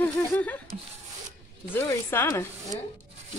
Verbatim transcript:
Zuri sana.